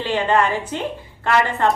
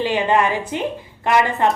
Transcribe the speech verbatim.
அதை அரைச்சி காடை சாப்பிட்டு